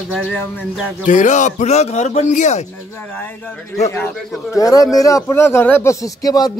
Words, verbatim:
घर हम इंदा तेरा अपना घर बन गया है, नजर आएगा। कह रहा है मेरा अपना घर है, बस इसके बाद